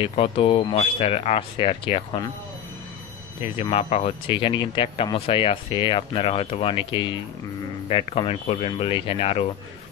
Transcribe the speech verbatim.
কত মশার আছে আর কি এখন এই যে মাপা হচ্ছে। এখানে কিন্তু একটা মশাই আছে, আপনারা হয়তো অনেকেই ব্যাড কমেন্ট করবেন বলে এখানে আরও